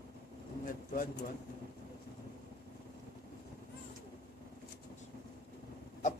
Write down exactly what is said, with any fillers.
Ingat tuan-tuan.